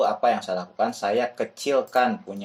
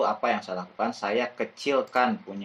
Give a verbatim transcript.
apa yang saya lakukan? Saya kecilkan punya